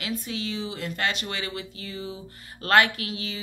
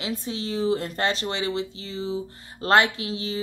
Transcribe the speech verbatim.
into you, infatuated with you, liking you.